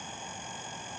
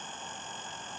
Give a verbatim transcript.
(no speech)